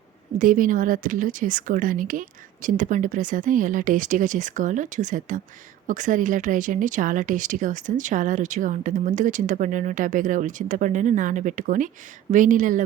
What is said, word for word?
దేవీ నవరాత్రుల్లో చేసుకోవడానికి చింతపండు ప్రసాదం ఎలా టేస్టీగా చేసుకోవాలో చూసేద్దాం. ఒకసారి ఇలా ట్రై చేయండి, చాలా టేస్టీగా వస్తుంది, చాలా రుచిగా ఉంటుంది. ముందుగా చింతపండును యాభై గ్రాముల చింతపండును నానబెట్టుకొని వేడి నీళ్ళల్లో